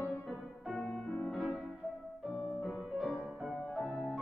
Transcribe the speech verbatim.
(no speech)